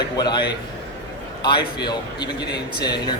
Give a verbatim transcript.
Like what I, I feel, even getting to interview